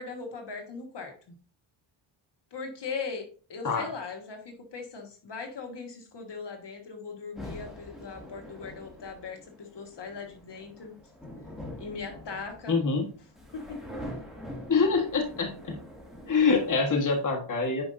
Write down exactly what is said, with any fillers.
guarda-roupa aberta no quarto. Porque, eu sei Ah, lá, eu já fico pensando, vai que alguém se escondeu lá dentro, eu vou dormir, a, pe- a porta do guarda-roupa tá aberta, essa pessoa sai lá de dentro e me ataca. uhum. Essa de atacar aí